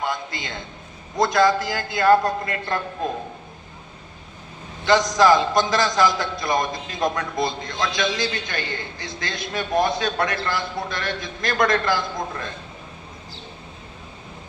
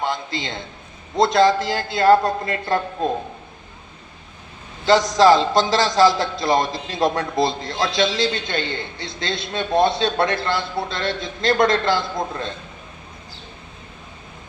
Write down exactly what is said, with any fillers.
मांगती हैं। वो चाहती हैं कि आप अपने ट्रक को दस साल पंद्रह साल तक चलाओ, जितनी गवर्नमेंट बोलती है, और चलनी भी चाहिए। इस देश में बहुत से बड़े ट्रांसपोर्टर हैं, जितने बड़े ट्रांसपोर्टर हैं